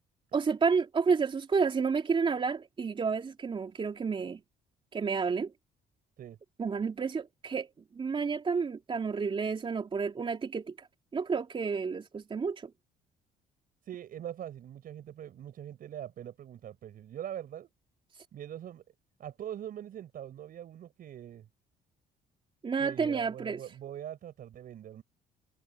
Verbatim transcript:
o sepan ofrecer sus cosas. Si no me quieren hablar, y yo a veces que no quiero que me, que me hablen, Sí. pongan el precio. Qué maña tan, tan horrible eso de no poner una etiquetica. No creo que les cueste mucho. Sí, es más fácil. Mucha gente, pre- mucha gente le da pena preguntar precios. Yo la verdad, viendo esos- a todos esos menes sentados, no había uno que, que Nada dijera, tenía bueno, vo- precio. voy a tratar de vender.